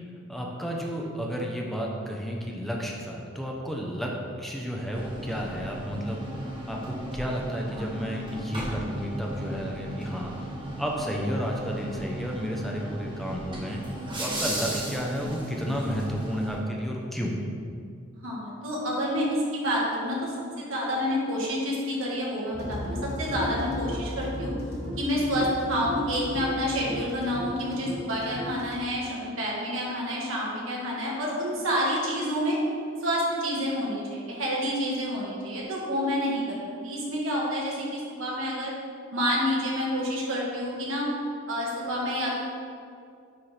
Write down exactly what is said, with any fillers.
आपका जो अगर ये बात कहें कि लक्ष्य का, तो आपको लक्ष्य जो है वो क्या है? आप मतलब आपको क्या लगता है कि जब मैं ये कर लूँगी तब जो है लगेगा कि हाँ, अब सही है और आज का दिन सही है और मेरे सारे पूरे काम हो गए हैं। तो आपका लक्ष्य क्या है? वो कितना महत्वपूर्ण है आपके लिए और क्यों? हाँ, तो अगर मैं इसकी बात करूँ ना तो सबसे ज़्यादा मैंने कोशिश जो इसकी करी है वो मैं बताती हूँ। सबसे ज़्यादा मैं कोशिश करती हूँ कि मैं स्वस्थ खाऊँ। एक मैं अपना शेड्यूल बनाऊँ कि मुझे सुबह क्या खाना है, श दोपहर में क्या खाना है, शाम में क्या खाना है, और उन सारी चीज़ों में स्वस्थ चीज़ें होनी चाहिए, हेल्दी चीज़ें होनी चाहिए, तो वो मैं नहीं कर पाती। इसमें क्या होता है जैसे कि सुबह में अगर मान लीजिए मैं कोशिश करती हूँ कि ना अ, सुबह में या